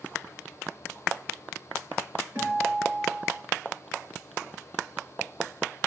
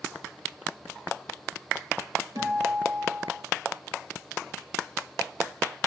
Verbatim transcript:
(no speech)